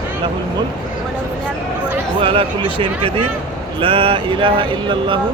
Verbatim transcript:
লাহুল মুলক ওয়া লাহু কুল্লি শাইইন কাদির লা ইলাহা ইল্লাল্লাহু